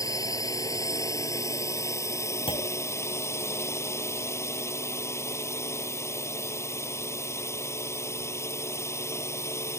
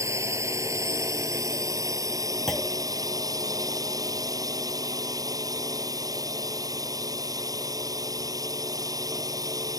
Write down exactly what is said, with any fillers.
(no speech)